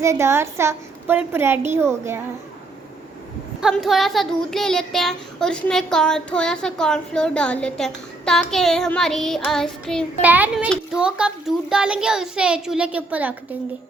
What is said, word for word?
मज़ेदार सा pulp ready हो गया है। हम थोड़ा सा दूध ले लेते हैं और उसमें थोड़ा सा कॉर्नफ्लोर डाल लेते हैं ताकि हमारी आइसक्रीम। पैन में दो कप दूध डालेंगे और उसे चूल्हे के ऊपर रख देंगे।